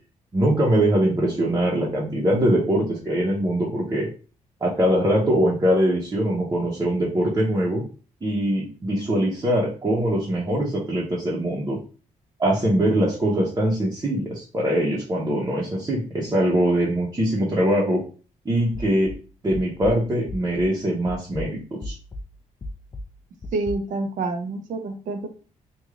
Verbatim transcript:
Nunca me deja de impresionar la cantidad de deportes que hay en el mundo porque a cada rato o en cada edición uno conoce un deporte nuevo y visualizar cómo los mejores atletas del mundo hacen ver las cosas tan sencillas para ellos cuando no es así. Es algo de muchísimo trabajo y que de mi parte merece más méritos. Sí, tal cual, mucho respeto